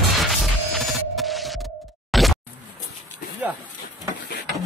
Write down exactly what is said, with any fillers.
(no speech)